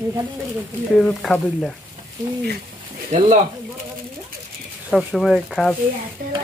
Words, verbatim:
খাদুল্লা সবসময় খাস